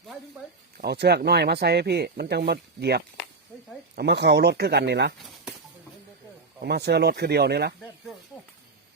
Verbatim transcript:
เอาเชือกน้อยมาใส่พี่มันจังมาเหยียบเอามาเข่ารถคือกันนี่ละเอามาเสื้อรถคือเดียวนี่ละ